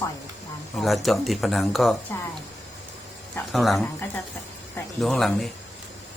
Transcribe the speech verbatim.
ปล่อยเวลาเจาะติดผนังก็ใช่ข้างหลังก็จะแตะดูข้างหลังนี่